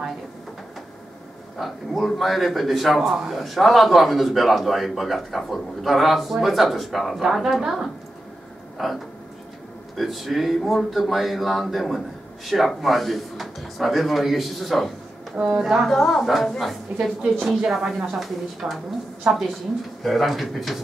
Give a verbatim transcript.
Mai repede. Da, e mult mai repede și, am, și ala doua minus B la doi ai băgat ca formă, că doar ați învățat-o și pe ala doua. Da, da, da, da. Deci e mult mai la îndemână. Și acum, avem un exercițiu sau? Uh, da, da, da. Exercițiul cinci de la pagina șaptezeci și patru, șaptezeci și cinci. Că eram cât pe ce